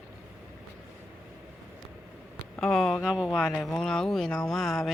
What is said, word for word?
အော်ငါဘဝနဲ့မုံလာဥဝင်အောင်မှာပဲ